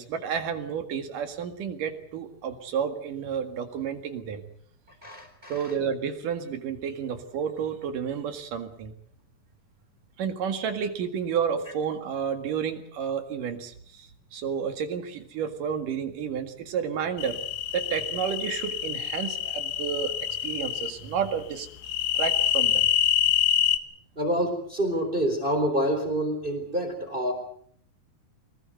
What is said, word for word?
but I have noticed I something get too absorbed in uh, documenting them. So there's a difference between taking a photo to remember something and constantly keeping your phone uh, during uh, events. So uh, checking f- your phone during events, it's a reminder that technology should enhance uh, the experiences, not uh, distract from them. I've also noticed how mobile phone impact our